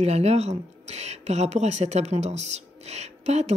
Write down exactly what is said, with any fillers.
la leur par rapport à cette abondance. Pas dans